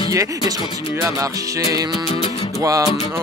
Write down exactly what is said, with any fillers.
pieds et je continue à marcher. Droit